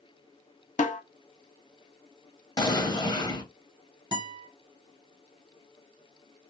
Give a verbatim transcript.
(no speech)